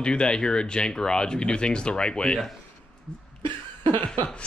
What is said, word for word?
do that here at Jank Garage. We do things the right way. Yeah.